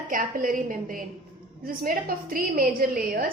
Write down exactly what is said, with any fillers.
capillary membrane. This is made up of three major layers.